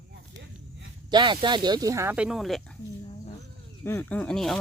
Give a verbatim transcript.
จ้าจ้าเดี๋ยวจีหาไปนู่นเลยอืมอืมอันนี้เอา